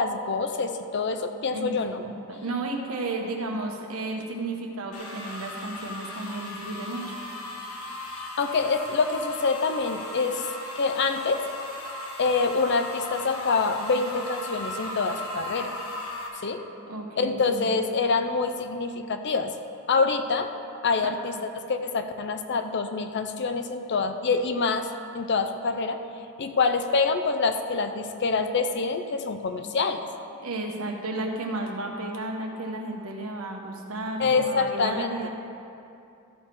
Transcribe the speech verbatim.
las voces y todo eso, pienso yo, ¿no? No, y que, digamos, el significado que tienen las canciones también influye mucho. Aunque es, lo que sucede también es que antes eh, un artista sacaba veinte canciones en toda su carrera, ¿sí? Okay. Entonces eran muy significativas. Ahorita hay artistas que sacan hasta dos mil canciones en toda, y, y más en toda su carrera, y cuáles pegan, pues las que las disqueras deciden que son comerciales. Exacto, y la que más va a pegar, la que la gente le va a gustar. Exactamente.